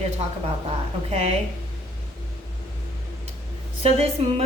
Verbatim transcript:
to talk about that, okay? So this